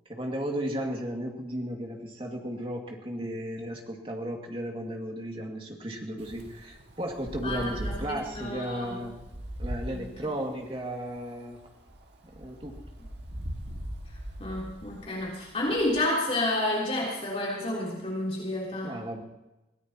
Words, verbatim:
Che quando avevo dodici anni c'era mio cugino che era fissato con rock e quindi ascoltavo rock già da quando avevo dodici anni e sono cresciuto così. Poi ascolto pure la musica classica, l'elettronica, tutto. Ah, ok. A me il jazz, il jazz, poi non so come si pronuncia in realtà. Ah, vabbè.